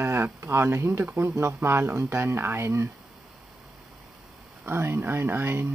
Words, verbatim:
äh, brauner Hintergrund nochmal und dann ein, ein, ein, ein